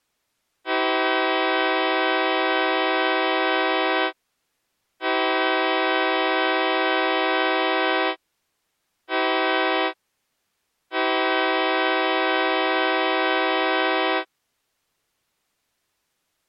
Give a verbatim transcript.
(no speech)